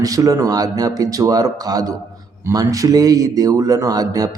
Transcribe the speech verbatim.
మనుషులను ఆజ్ఞాపించువారు కాదు, మనుషులే ఈ దేవుళ్ళను ఆజ్ఞాపి